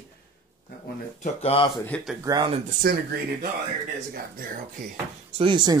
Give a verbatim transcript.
That one that took off, it hit the ground and disintegrated. Oh, there it is. I got it there. Okay. So these things